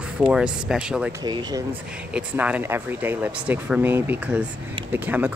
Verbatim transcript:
for special occasions. It's not an everyday lipstick for me because the chemical